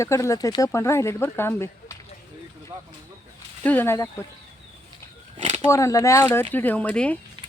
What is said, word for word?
कडलंच आहे पण राहिलेत बरं का आंबे. तुझं नाही दाखवत, पोरांना नाही आवडत व्हिडिओमध्ये